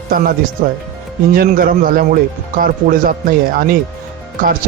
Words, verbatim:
त्यांना दिसतो आहे. इंजन गरम झाल्यामुळे कार पुढे जात नाही आहे आणि कारच्या